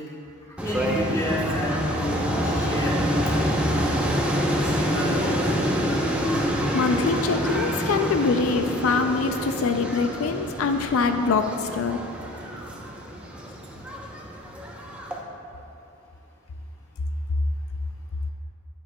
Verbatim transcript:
所以monthly check-ins can be great families to celebrate wins and flag blockbuster.